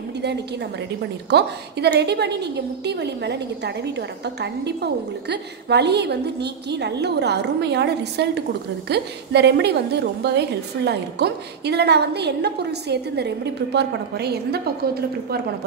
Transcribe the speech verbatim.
Remedy தான் இன்றைக்கி நம்ம ரெடி பண்ணியிருக்கோம். இதை ரெடி பண்ணி நீங்கள் முட்டி வலி மேலே நீங்கள் தடவிட்டு வரப்போ கண்டிப்பாக உங்களுக்கு வலியை வந்து நீக்கி நல்ல ஒரு அருமையான ரிசல்ட் கொடுக்குறதுக்கு இந்த ரெமெடி வந்து ரொம்பவே ஹெல்ப்ஃபுல்லாக இருக்கும். இதில் நான் வந்து என்ன பொருள் சேர்த்து இந்த ரெமெடி ப்ரிப்பேர் பண்ண போகிறேன், எந்த பக்குவத்தில் ப்ரிப்பேர் பண்ண போகிறேன்